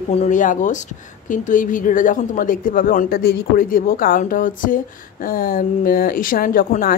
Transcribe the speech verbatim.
পনেরোই আগস্ট। কিন্তু এই ভিডিওটা যখন তোমরা দেখতে পাবে অনেকটা দেরি করে দেবো, কারণটা হচ্ছে ঈশান যখন